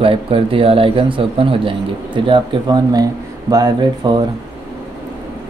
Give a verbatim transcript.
Swipe कर दिया, all icons open हो जाएंगे। फिर आपके फ़ोन में वाइब्रेट फॉर